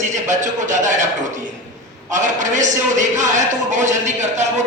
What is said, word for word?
चीजें बच्चों को ज्यादा अडॉप्ट होती है। अगर परिवेश से वो देखा है तो वो बहुत जल्दी करता है। वो